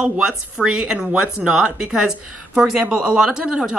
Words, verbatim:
what's free and what's not, because for example, a lot of times in hotels